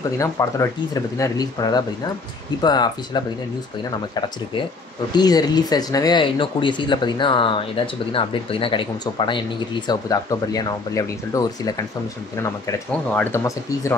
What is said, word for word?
பார்த்தீங்கன்னா படத்தோட டீசரை பார்த்தீங்கன்னா ரிலீஸ் பண்ணதா பார்த்தீங்கன்னா இப்போ அஃபிஷியலாக பார்த்தீங்கன்னா நியூஸ் பார்த்தீங்கன்னா நமக்கு கிடச்சிருக்கு. ஸோ டீசர் ரிலீஸ் ஆச்சுனாவே இன்னும் கூடிய சீட்டில் பார்த்தீங்கன்னா ஏதாச்சும் பார்த்தீங்கன்னா அப்டேட் பார்த்தீங்கன்னா கிடைக்கும். ஸோ படம் என்றைக்கு ரிலீஸ் ஆகுது, அக்டோபர்லையா நவம்பர்லையா அப்படின்னு சொல்லிட்டு ஒரு சில கன்ஃபர்மேஷன் பார்த்தீங்கன்னா நமக்கு கிடைக்கும். ஸோ அடுத்த மாதம் டீசர்